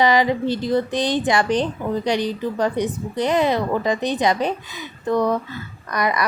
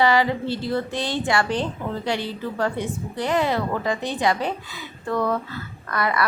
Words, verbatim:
তার ভিডিওতেই যাবে, অম্বিকার ইউটিউব বা ফেসবুকে ওটাতেই যাবে। তো আর